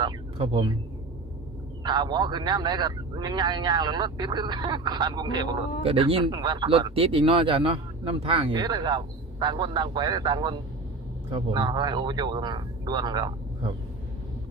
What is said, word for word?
ครับผมถ้าหมอขึ้นน้ำไหนก็ยังย่างย่างหรือรถติดขึ้นผ่านกรุงเทพก็ได้ยินรถติดอีกเนาะอาจารย์เนาะน้ำทางอีกเยอะเลยครับต่างคนต่างไปต่างคนครับผมเนาะให้อุปโภคด่วนครับครับ